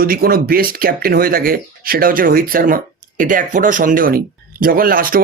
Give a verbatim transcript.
যদি কোনো best captain হয়ে থাকে সেটা হচ্ছে রোহিত শর্মা, এতে এক ফোঁটাও সন্দেহ নেই। যখন লাস্ট